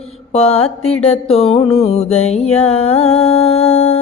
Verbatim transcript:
பார்த்திட தோணுதையா.